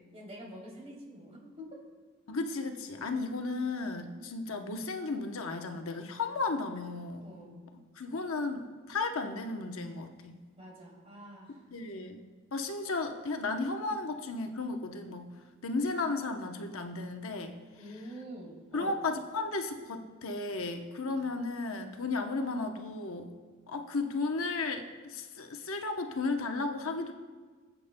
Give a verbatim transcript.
그냥 내가 먹여 살리지 뭐. 그치, 그치. 아니, 이거는 진짜 못생긴 문제가 아니잖아. 내가 혐오한다며. 어, 그거는 타협이 안 되는 문제인 것 같아. 맞아. 아, 그치. 아, 심지어 혀- 나는 혐오하는 것 중에 그런 거 있거든. 뭐, 냄새 나는 사람 난 절대 안 되는데, 음, 그런 어, 것까지 포함됐을 것 같아. 그러면은 돈이 아무리 많아도, 아, 그 돈을 쓰, 쓰려고 돈을 달라고 하기도